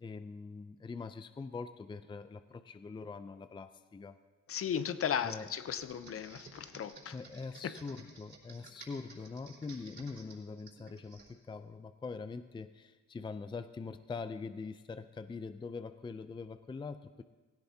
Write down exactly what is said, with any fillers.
Ehm, rimasi sconvolto per l'approccio che loro hanno alla plastica. Sì, in tutta l'Asia c'è Cioè questo problema, purtroppo. cioè è assurdo, è assurdo, no? Quindi a me mi è venuto da pensare, cioè, ma che cavolo, ma qua veramente si fanno salti mortali che devi stare a capire dove va quello, dove va quell'altro, poi